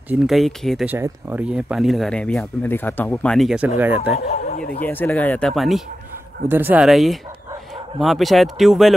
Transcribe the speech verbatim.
जिनका ये खेत है शायद, और ये पानी लगा रहे हैं अभी यहाँ पे। मैं दिखाता हूँ आपको पानी कैसे लगाया जाता है। ये देखिए ऐसे लगाया जाता है पानी, उधर से आ रहा है ये, वहाँ पे शायद ट्यूबवेल